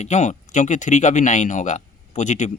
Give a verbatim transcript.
क्यों? क्योंकि थ्री का भी नाइन होगा, पॉजिटिव